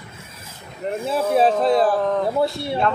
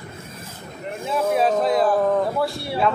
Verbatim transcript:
人家表示有emosi